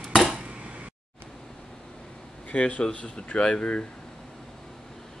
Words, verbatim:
Okay, so this is the driver.